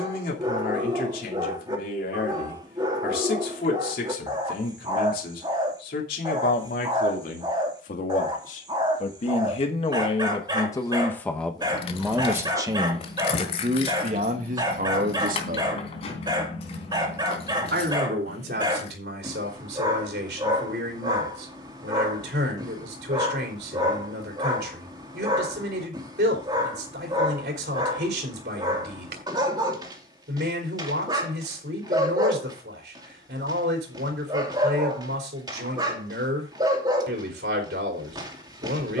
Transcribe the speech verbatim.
Coming upon our interchange of familiarity, our six-foot-sixer then commences searching about my clothing for the watch, but being hidden away in a pantaloon fob and minus a chain, it proves beyond his power of discovery. I remember once absenting myself from civilization for weary months. When I returned, it was to a strange city in another country. You have disseminated filth and stifling exaltations by your deeds. The man who walks in his sleep ignores the flesh and all its wonderful play of muscle, joint, and nerve. Nearly five dollars. One